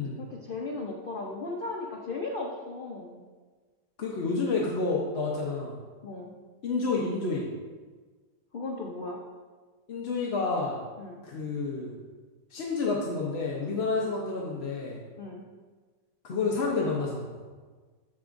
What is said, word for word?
그렇게 재미는 없더라고. 혼자 하니까 재미가 없어. 그, 그 요즘에 그거 나왔잖아. 뭐, 인조이, 인조이. 그건 또 뭐야? 인조이가 응, 그 심즈 같은 건데 우리나라에서 만들었는데 응. 그거는 사람들 만나서